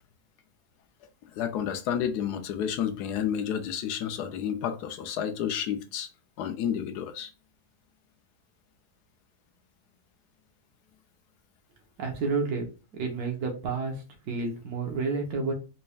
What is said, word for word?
Like understanding the motivations behind major decisions or the impact of societal shifts on individuals. Absolutely. It makes the past feel more relatable